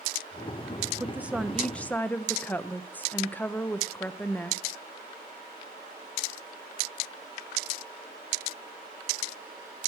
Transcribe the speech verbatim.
Put this on each side of the cutlets and cover with crepinette.